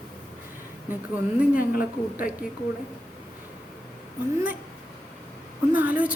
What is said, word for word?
നിങ്ങൾക്ക് ഒന്ന് ഞങ്ങളെ കൂട്ടാക്കി കൂടെ ഒന്ന് ഒന്ന് ആലോചിച്ച്